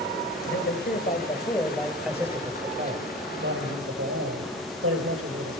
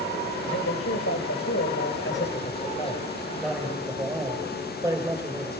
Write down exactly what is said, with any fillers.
They, they purify the soil by as if it was the fire, burning the wall, but it eventually